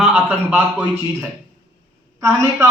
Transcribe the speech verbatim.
आतंकवाद कोई चीज है। कहने का